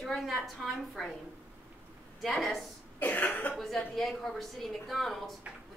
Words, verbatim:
During that time frame, Dennis was at the Egg Harbor City McDonald's